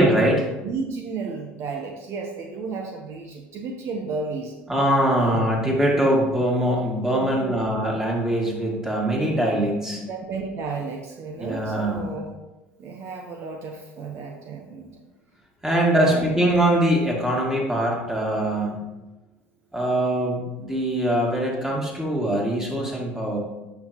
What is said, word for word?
right? Regional dialects. Yes, they do have some region. Tibetan Burmese. Ah, Tibeto-Burman uh, language with uh, many dialects. There are many dialects, you know, Yeah. so they have a lot of uh, that. And And uh, speaking on the economy part, uh, uh, the uh, when it comes to uh, resource and power,